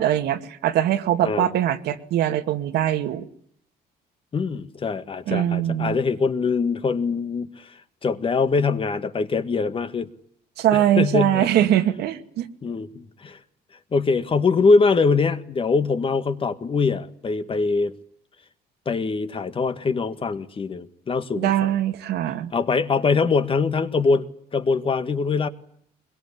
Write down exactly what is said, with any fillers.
อะไรอย่างเงี้ยอาจจะให้เขาแบบว่าไปอาหา gap year อะไรตรงนี้ได้อยู่อืมใช่อาจอืจะอาจจะอาจจะเห็นมคนคนจบแล้วไม่ทำงานแต่ไปแก๊ปเยียร์กันมากขึ้น ใช่ใช่ อืมโอเคขอบคุณคุณอุ้ยมากเลยวันเนี้ยเดี๋ยวผมเอาคำตอบคุณอุ้ยอ่ะไปไปไปถ่ายทอดให้น้องฟังอีกทีหนึ่งเล่าสู่กันได้ฟังค่ะเอาไปเอาไปทั้งหมดทั้งทั้งกระบวนกระบวนความที่คุณอุ้ยเล่า